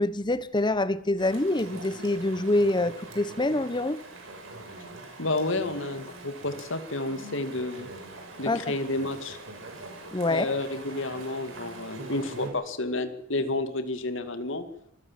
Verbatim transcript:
Me disais tout à l'heure avec tes amis et vous essayez de jouer, heu, toutes les semaines environ? Bah ouais, on a un groupe WhatsApp et on essaye de de Ah ça créer des matchs, ouais. heu, régulièrement, genre, heu, une fois par semaine, les vendredis généralement.